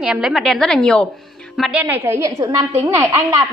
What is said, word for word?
thì em lấy mặt đen rất là nhiều. Mặt đen này thể hiện sự nam tính này, anh nạp